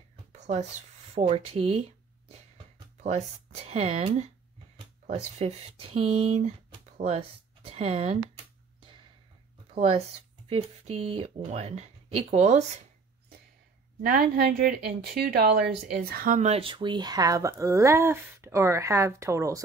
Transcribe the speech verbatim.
plus forty plus ten plus fifteen plus ten plus fifty-one equals nine hundred two dollars is how much we have left or have total. So